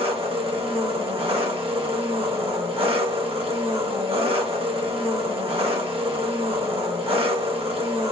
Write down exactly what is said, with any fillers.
(no speech)